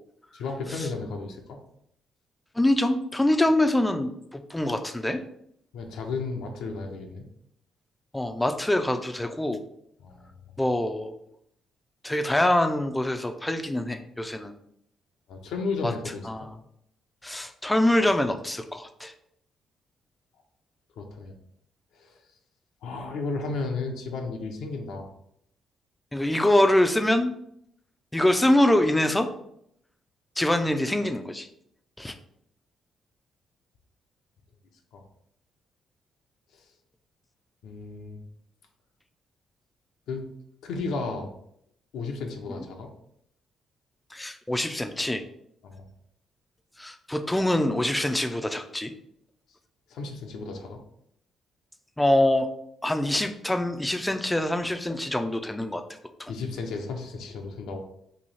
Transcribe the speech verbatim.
집 앞에 편의점에서는 있을까? 편의점? 편의점에서는 못 본 것 같은데? 그냥 작은 마트를 가야 되겠네. 어, 마트에 가도 되고, 아, 뭐, 되게 다양한 곳에서 팔기는 해, 요새는. 아, 철물점에서도 있을까? 마트나 철물점엔 없을 것 같아. 그렇다면. 아, 이걸 하면은 집안일이 생긴다. 그러니까 이거를 쓰면, 이걸 씀으로 인해서 집안일이 생기는 거지. 있을까? 음, 그 크기가 오십 센티미터보다 작아? 오십 센티미터. 어, 보통은 오십 센티미터보다 작지. 삼십 센티미터보다 작아? 어, 한 이십삼, 이십 센티미터에서 삼십 센티미터 정도 되는 것 같아, 보통. 이십 센티미터에서 삼십 센티미터 정도 된다고?